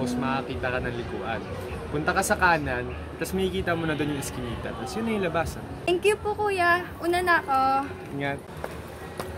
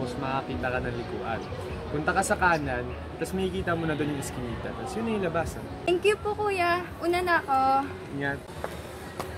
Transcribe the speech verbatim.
Tapos makakita ka ng likuan. Punta ka sa kanan, tapos makikita mo na doon yung eskinita. Tapos yun na yung labasan. Thank you po kuya. Una na ako. Ingat.